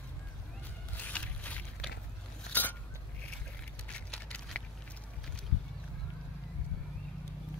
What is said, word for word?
(no speech)